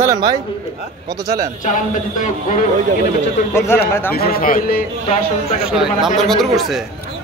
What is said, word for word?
চালান ভাই কত চালান চালান ব্যতীত গরু কিনে বেচে কত চালান ভাই দাম দাম দর কত করছে